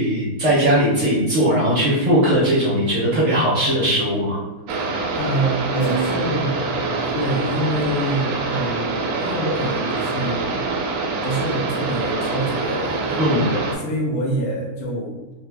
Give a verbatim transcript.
在家里自己做，然后去复刻这种你觉得特别好吃的食物吗？呃，我是会，因为嗯，因为我本人不是不是特别挑嘴的人，嗯。所以我也就